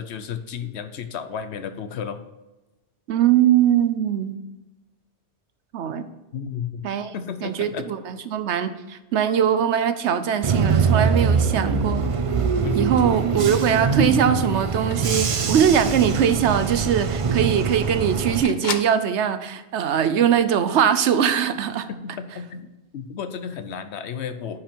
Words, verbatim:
就是尽量去找外面的顾客咯。嗯，好诶，还感觉对我来说蛮蛮有蛮有挑战性的，从来没有想过。以后我如果要推销什么东西，不是想跟你推销，就是可以可以跟你取取经，要怎样呃用那种话术。不过这个很难的，因为我